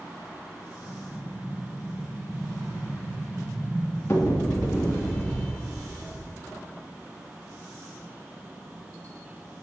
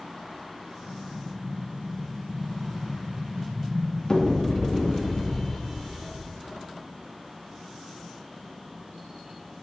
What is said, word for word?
(no speech)